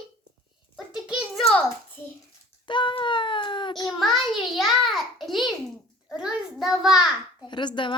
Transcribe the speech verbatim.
отакі жовті. Так. І маю я роздавати. Роздавати.